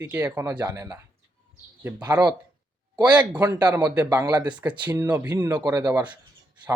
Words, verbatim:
ব্যক্তিকে এখনও জানে না যে ভারত কয়েক ঘন্টার মধ্যে বাংলাদেশকে ছিন্ন ভিন্ন করে দেওয়ার